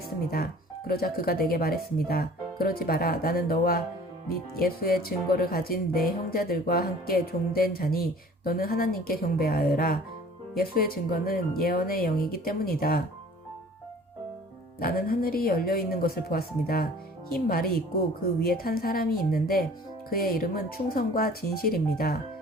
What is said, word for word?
했습니다. 그러자 그가 내게 말했습니다. 그러지 마라. 나는 너와 및 예수의 증거를 가진 내 형제들과 함께 종된 자니 너는 하나님께 경배하여라. 예수의 증거는 예언의 영이기 때문이다. 나는 하늘이 열려있는 것을 보았습니다. 흰 말이 있고 그 위에 탄 사람이 있는데 그의 이름은 충성과 진실입니다.